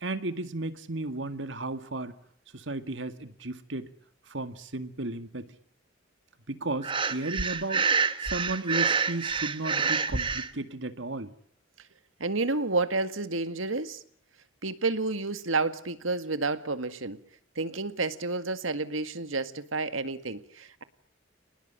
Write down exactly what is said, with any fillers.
And it is makes me wonder how far society has drifted from simple empathy, because caring about someone else's peace should not be complicated at all. And you know what else is dangerous? People who use loudspeakers without permission, thinking festivals or celebrations justify anything.